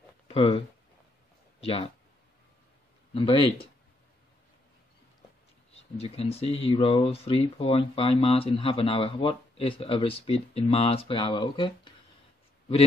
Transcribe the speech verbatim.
per job. Number eight. As you can see, he rode three point five miles in half an hour. What is the average speed in miles per hour? Okay.